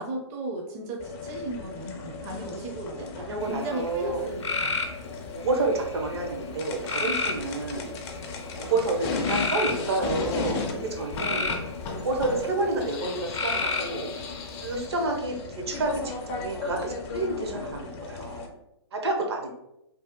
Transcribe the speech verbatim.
가서 또 진짜 지치신 분 가는 식으로 굉장히 풀렸어요. 고소를 작성을 해야 되는데 다른 팀은 고소를 그냥 하고 있어요. 근데 저희는 고소를 세 번이나 네 번이나 수정하고 수정하기 제출하기 직전에 그 앞에서 프레젠테이션을 하는 거예요. 발표할 것도 아니고.